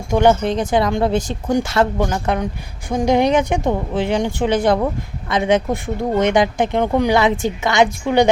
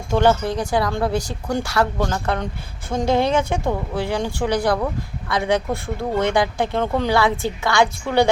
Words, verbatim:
তোলা হয়ে গেছে আর আমরা বেশিক্ষণ থাকবো না, কারণ সন্ধে হয়ে গেছে তো ওই জন্য চলে যাব। আর দেখো শুধু ওয়েদারটা কীরকম লাগছে, গাছগুলো